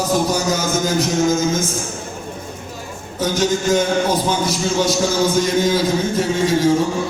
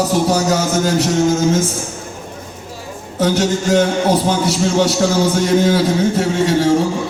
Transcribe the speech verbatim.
Sultan Gazi hemşehrilerimiz, öncelikle Osman Kişmir Başkanımızı yeni yönetimini tebrik ediyorum.